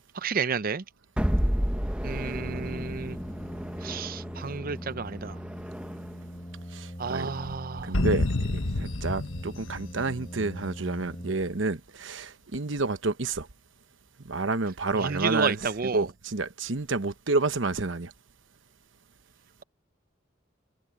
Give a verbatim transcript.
확실히 애매한데. 음... 한 글자가 아니다. 아... 근데 살짝 조금 간단한 힌트 하나 주자면 얘는 인지도가 좀 있어. 말하면 바로 인지도가 있다고? 진짜 진짜 못 들어봤을 만한 새는 아니야.